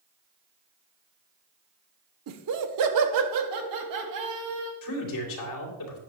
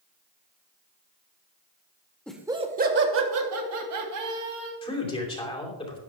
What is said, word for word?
True, dear child, the